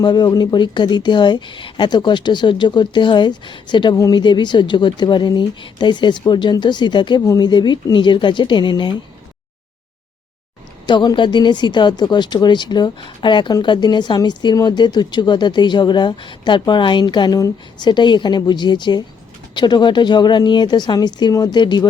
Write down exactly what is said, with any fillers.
ভাবে অগ্নি পরীক্ষা দিতে হয়, এত কষ্ট সহ্য করতে হয়, সেটা ভূমিদেবী সহ্য করতে পারেনি। তাই শেষ পর্যন্ত সীতাকে ভূমিদেবী নিজের কাছে টেনে নেয়। তখনকার দিনে সীতা অত কষ্ট করেছিল, আর এখনকার দিনে স্বামী স্ত্রীর মধ্যে তুচ্ছ কথাতেই ঝগড়া, তারপর আইন কানুন, সেটাই এখানে বুঝিয়েছে। ছোটোখাটো ঝগড়া নিয়ে তো স্বামী স্ত্রীর মধ্যে ডিভোর্স